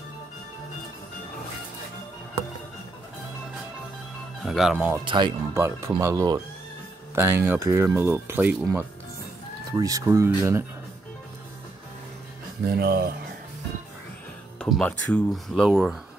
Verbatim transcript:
I got them all tight. I'm about to put my little thing up here, my little plate with my three screws in it. And then uh, put my two lower